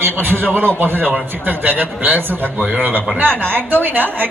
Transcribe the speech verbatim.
এই পাশে যাবো না ও পাশে যাবো না, ঠিকঠাক জায়গাতে ব্যালেন্সে থাকবো, এর ব্যাপারে না না একদমই না।